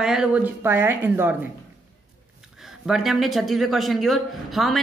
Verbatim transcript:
पाया वो पाया है इंदौर ने। बढ़ते हैं हमने छत्तीसवें क्वेश्चन की ओर। हाउ